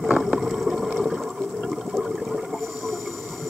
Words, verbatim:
(no speech)